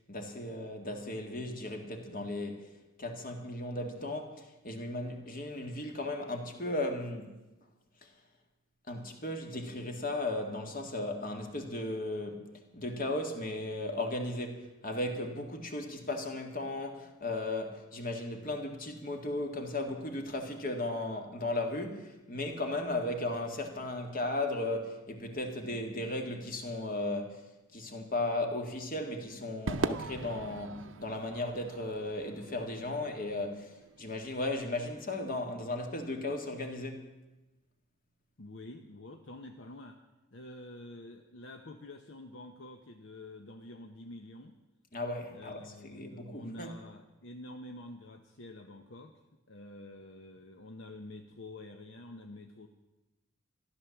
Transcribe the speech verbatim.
d'assez euh, d'assez élevé, je dirais peut-être dans les quatre cinq millions d'habitants. Et je m'imagine une ville quand même un petit peu, euh, un petit peu, je décrirais ça euh, dans le sens, euh, un espèce de, de chaos, mais euh, organisé, avec beaucoup de choses qui se passent en même temps. Euh, j'imagine plein de petites motos comme ça, beaucoup de trafic dans, dans la rue, mais quand même avec un certain cadre euh, et peut-être des, des règles qui sont, euh, qui sont pas officielles, mais qui sont ancrées dans, dans la manière d'être euh, et de faire des gens. Et euh, j'imagine, ouais, j'imagine ça dans, dans un espèce de chaos organisé. Oui, ouais, t'en es pas loin. Euh, la population de Bangkok est de, d'environ dix millions. Ah ouais, euh, ah ouais, ça fait beaucoup. On a énormément de gratte-ciel à Bangkok. Euh, on a le métro aérien, on a le métro